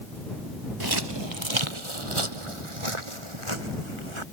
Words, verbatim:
(no speech)